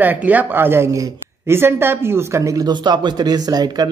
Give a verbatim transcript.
Directly आप आ जाएंगे। Recent app use करने के लिए दोस्तों आपको इस तरीके से स्लाइड करना